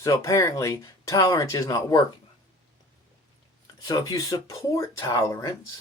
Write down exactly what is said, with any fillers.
So apparently, tolerance is not working. So if you support tolerance,